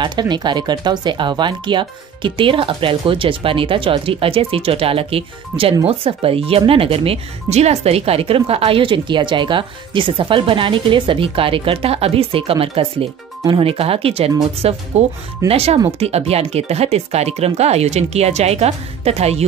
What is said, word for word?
राठौर ने कार्यकर्ताओं से आह्वान किया कि तेरह अप्रैल को जजपा नेता चौधरी अजय सिंह चौटाला के जन्मोत्सव पर यमुनानगर में जिला स्तरीय कार्यक्रम का आयोजन किया जाएगा, जिसे सफल बनाने के लिए सभी कार्यकर्ता अभी से कमर कस ले। उन्होंने कहा कि जन्मोत्सव को नशा मुक्ति अभियान के तहत इस कार्यक्रम का आयोजन किया जाएगा तथा